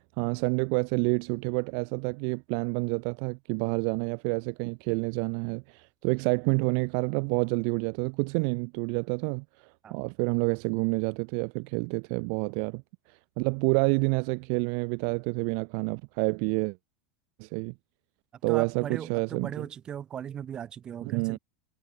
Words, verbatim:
हाँ संडे को ऐसे लेट से उठे, बट ऐसा था कि प्लान बन जाता था कि बाहर जाना है या फिर ऐसे कहीं खेलने जाना है, तो एक्साइटमेंट होने के कारण अब बहुत जल्दी उठ जाता था, खुद से नहीं टूट जाता था। हाँ। और फिर हम लोग ऐसे घूमने जाते थे या फिर खेलते थे बहुत यार, मतलब पूरा ही दिन ऐसे खेल में बिता देते थे बिना खाना खाए पिए ऐसे ही। अब तो तो आप ऐसा बड़े हो, कुछ अब तो ऐसे बड़े हो मतलब। चुके हो, कॉलेज में भी आ चुके हो, घर से हम्म।